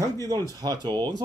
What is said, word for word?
장기돈을 자, 저